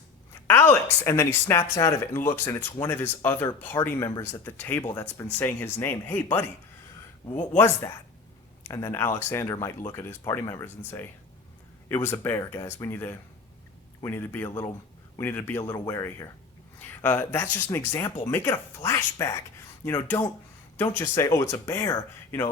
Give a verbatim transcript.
Alex! And then he snaps out of it and looks, and it's one of his other party members at the table that's been saying his name. Hey, buddy, what was that? And then Alexander might look at his party members and say, it was a bear, guys. We need to, we need to be a little, we need to be a little wary here. Uh, that's just an example. Make it a flashback. You know, don't, don't just say, oh, it's a bear. You know,